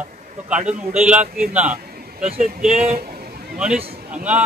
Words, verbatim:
तो काढून उडयला की ना, तशेंच जे मनीस हांगा